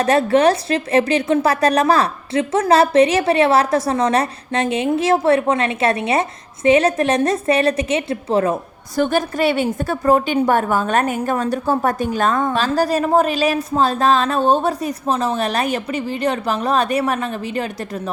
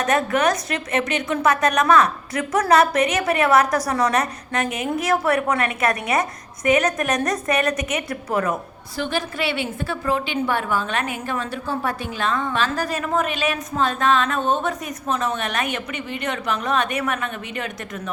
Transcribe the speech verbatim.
அதை girls trip எப்படி இருக்குன்னு பார்த்துடலாமா? ட்ரிப்புன்னா பெரிய பெரிய வார்த்தை சொன்னோன்னே நாங்கள் எங்கேயோ போயிருப்போம்னு நினைக்காதீங்க. சேலத்துலேருந்து சேலத்துக்கே ட்ரிப் போகிறோம். சுகர் கிரேவிங்ஸுக்கு ப்ரோட்டீன் பார் வாங்கலான்னு எங்கே வந்திருக்கோம் பார்த்தீங்களா? வந்தது என்னமோ ரிலையன்ஸ் மால் தான். ஆனால் ஓவர்சீஸ் போனவங்க எல்லாம் எப்படி வீடியோ எடுப்பாங்களோ அதே மாதிரி நாங்கள் வீடியோ எடுத்துகிட்டு இருந்தோம்.